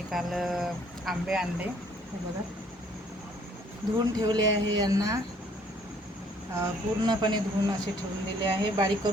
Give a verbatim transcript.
काल आंबे आणले बघा, धुवून ठेवले आहे. यांना पूर्णपणे धुवून असे ठेवून दिले आहे. बारीक